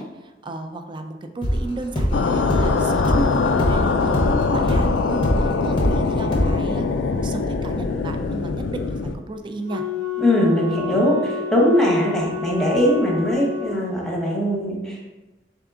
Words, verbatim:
uh, hoặc là một cái protein đơn giản như là sữa chua hay là các bạn hàng tùy theo cái sở thích cá nhân của bạn, nhưng mà nhất định là phải có protein nha. Ừ, mình hiểu. Đúng mà bạn bạn để ý mình mới uh, gọi là bạn